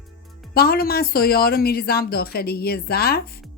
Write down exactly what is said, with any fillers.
و حالا من سویا رو میریزم داخل یه ظرف